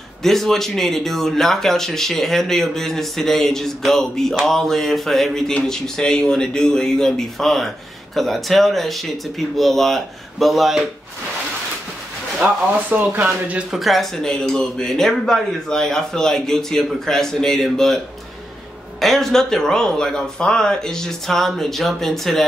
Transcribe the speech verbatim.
This is what you need to do. Knock out your shit. Handle your business today and just go. Be all in for everything that you say you want to do, and you're going to be fine. Because I tell that shit to people a lot. But, like, I also kind of just procrastinate a little bit. And everybody is, like, I feel like guilty of procrastinating. But there's nothing wrong. Like, I'm fine. It's just time to jump into that.